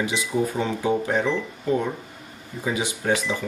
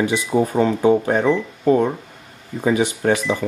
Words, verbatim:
And just go from top arrow, or you can just press the home.